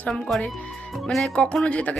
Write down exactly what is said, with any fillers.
করে, মানে কখনো যে তাকে